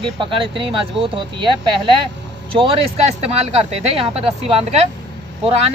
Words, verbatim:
की पकड़ इतनी मजबूत होती है। पहले चोर इसका इस्तेमाल करते थे, यहाँ पर रस्सी बांध के पुराने